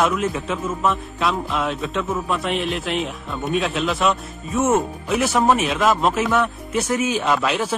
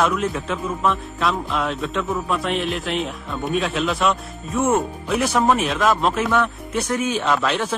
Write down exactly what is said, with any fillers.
हरूले भेक्टरको रूपमा काम भेक्टरको रूपमा चाहिँ यसले चाहिँ भूमिका खेल्दछ। यो अहिलेसम्म हेर्दा मकैमा त्यसरी भाइरस